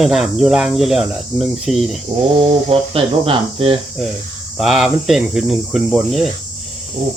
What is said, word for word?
น้ำอยู่ล่างอยู่แล้วล่ะหนึ่งสี่นี่โอ้พอใส่ลงน้ำเตะเออปลามันเต้นขึ้นหนึ่งขึ้นบนนี่